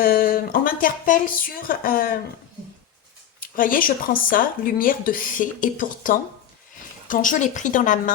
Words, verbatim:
Euh, on m'interpelle sur... Euh, voyez, je prends ça, lumière de fée, et pourtant, quand je l'ai pris dans la main,